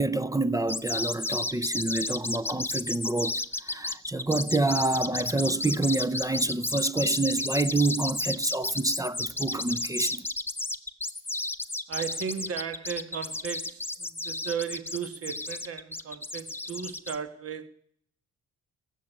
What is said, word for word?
We are talking about uh, a lot of topics and we're talking about conflict and growth. So I've got uh, my fellow speaker on the other line. So the first question is, why do conflicts often start with poor communication? I think that uh, conflicts, this is a very true statement, and conflicts do start with